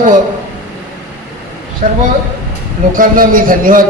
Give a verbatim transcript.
सर्व लोकांना मी धन्यवाद